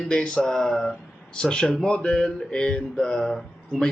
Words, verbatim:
Hindi sa sa shell model and uh, kung may